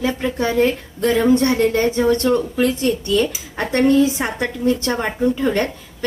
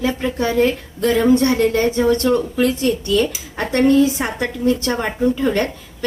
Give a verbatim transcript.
आपल्या प्रकारे गरम झालेला आहे, जवळजवळ उकळीच येते। आता मी ही सात आठ मिरच्या वाटून ठेवल्यात।